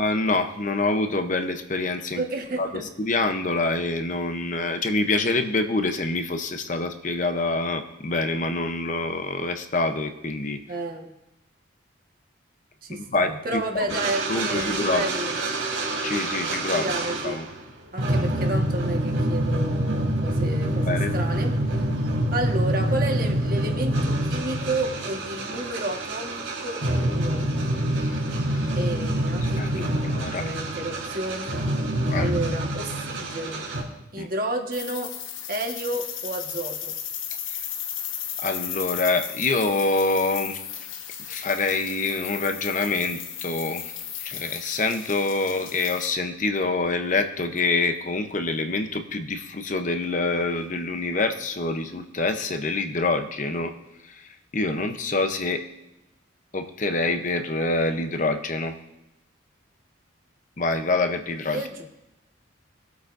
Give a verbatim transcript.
Uh, no, non ho avuto belle esperienze in passato studiandola e non, cioè mi piacerebbe pure se mi fosse stata spiegata bene, ma non lo è stato e quindi Eh, ci sta. vai, Però ti vabbè, provo. dai, alla Comunque fine ci provo. magari Ci, ci, ci provo, ci speriamo, sì. provo. Anche perché tanto non è che chiedo cose, cose Bene. strane. Allora, qual è l'e- l'elemento chimico con il numero atomico uno? E anche qui ovviamente le opzioni. Vai. Allora, ossigeno, idrogeno, elio o azoto? Allora, io farei un ragionamento, cioè, essendo che ho sentito e letto che comunque l'elemento più diffuso del- dell'universo risulta essere l'idrogeno, io non so se opterei per eh, l'idrogeno. Vai, vada per l'idrogeno. E giù.